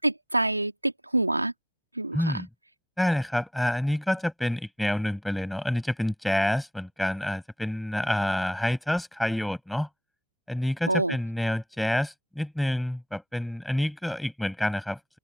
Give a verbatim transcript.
ติดใจ ติดหัวอยู่อืม ค่ะ ได้เลยครับ อ่า อันนี้ก็จะเป็นอีกแนวหนึ่งไปเลยเนาะ อันนี้จะเป็นแจ๊สเหมือนกัน อาจจะเป็น อ่า Hiatus Coyote เนาะ อันนี้ก็โอจะเป้ ็นแนวแจ๊สนิดหนึ่ง แบบเป็น อันนี้ก็อีกเหมือนกันน่ะครับ